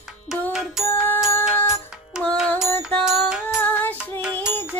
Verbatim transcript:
Durga Mata Shri